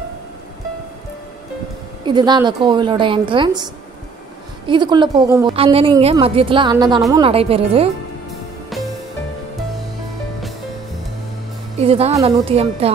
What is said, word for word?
இதுதான் அந்த கோவிலோட என்ட்ரன்ஸ். இதுக்குள்ளே போகும்போது அந்த இங்கே மத்தியத்தில் அன்னதானமும் நடைபெறுது. இதுதான் அந்த நூற்றி எண்பத்தி